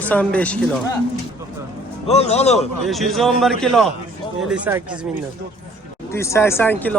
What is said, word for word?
doksan besh kilo. besh yuz o'n bir kilo. ellik sakkiz mingdan. yetti yuz sakson kilo.